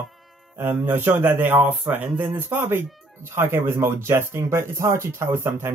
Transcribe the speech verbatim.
um, you know, showing that they are friends, and it's probably Hawkeye was more jesting, but it's hard to tell sometimes.